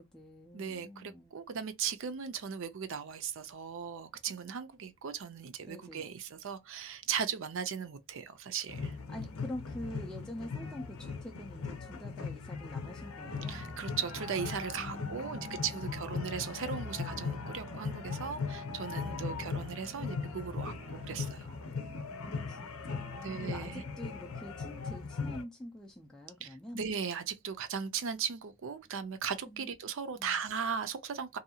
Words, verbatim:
네. 음. 그랬고 그다음에 지금은 저는 외국에 나와 있어서 그 친구는 한국에 있고 저는 이제 외국에 네네. 있어서 자주 만나지는 못해요 사실. 아니 그럼 그 예전에 살던 그 주택은 인제 둘 다 다 이사를 나가신 거예요? 그렇죠. 둘 다 이사를 가고 이제 그 친구도 결혼을 해서 새로운 곳에 가정을 꾸렸고 한국에서 저는 또 결혼을 해서 이제 미국으로 왔고 그랬어요. 아 진짜. 그 네. 아직도 그렇게 친 제일 친한 친구이신가요 그러면? 네. 아직도 가장 친한 친구고 그다음에 가족끼리도 음. 서로 다 속사정까